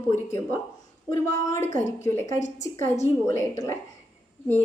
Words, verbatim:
പൊരിക്കുമ്പോൾ ഒരുപാട് കരിക്കൂലേ, കരിച്ച് കരി പോലെ ആയിട്ടുള്ള മീൻ